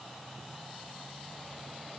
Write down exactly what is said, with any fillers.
(no speech)